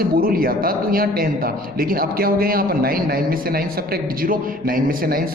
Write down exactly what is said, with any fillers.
बोरो लिया था तो यहाँ टेन था, लेकिन अब क्या हो गया यहाँ पर नाइन, नाइन में से नाइन सब्ट्रैक्ट जीरो, नाइन में से नाइन